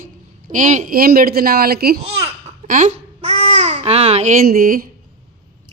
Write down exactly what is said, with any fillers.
ఏం ఏం పెడుతున్నావు వాళ్ళకి ఏంది